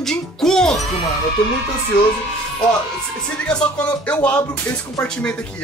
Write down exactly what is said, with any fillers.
de encontro, mano. Eu tô muito ansioso. Ó, se, se liga só quando eu abro esse compartimento aqui.